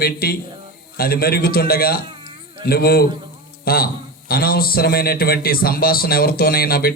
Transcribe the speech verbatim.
పెట్టి అది మరుగుతుండగా నువ్వు అనవసరమైనటువంటి సంభాషణ ఎవరితోనైనా